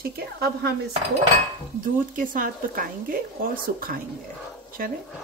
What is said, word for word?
ठीक है, अब हम इसको दूध के साथ पकाएंगे और सुखाएंगे। चलें।